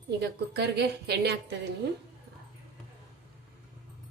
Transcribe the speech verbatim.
ಈಗ ಕುಕ್ಕರ್ಗೆ ಎಣ್ಣೆ ಹಾಕ್ತಾ ಇದೀನಿ.